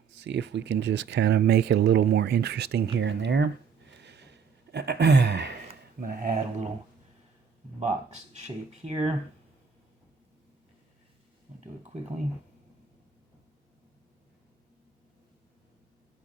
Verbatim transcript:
See if we can just kind of make it a little more interesting here and there. I'm going to add a little box shape here. I'll do it quickly.